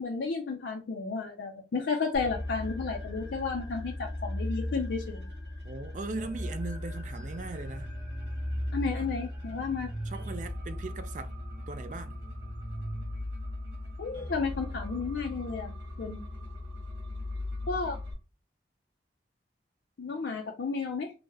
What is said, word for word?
เหมือนได้ยินผ่านๆหูอ่ะแต่ไม่ค่อยเข้าใจหลักการเท่าไหร่แต่รู้แค่ว่ามันทำให้จับของได้ดีขึ้นเฉยโอ้เออแล้วมีอันนึงเป็นคำถามง่ายๆเลยนะอันไหนอันไหนไหนว่ามาช็อกโกแลตเป็นพิษกับสัตว์ตัวไหนบ้างทำไมคำถามมันง่ายจังเลยอ่ะคุณก็น้องหมากับน้องแมวไหม